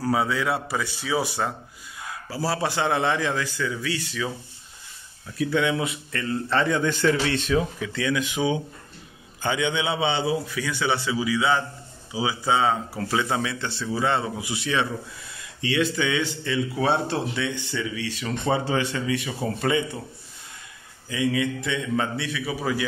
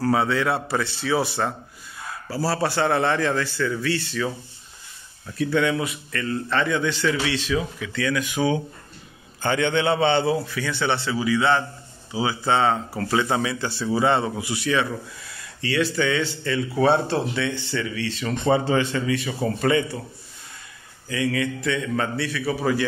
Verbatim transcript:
madera preciosa. Vamos a pasar al área de servicio. Aquí tenemos el área de servicio que tiene su área de lavado. Fíjense la seguridad. Todo está completamente asegurado con su cierre. Y este es el cuarto de servicio. Un cuarto de servicio completo en este magnífico proyecto.